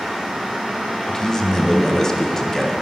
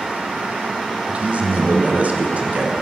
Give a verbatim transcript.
It is when all of us get together.